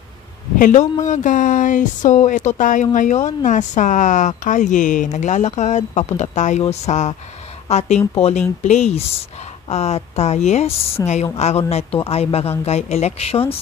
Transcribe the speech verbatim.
Hello mga guys! So, ito tayo ngayon, nasa kalye, naglalakad, papunta tayo sa ating polling place. At uh, yes, ngayong araw na ito ay barangay elections.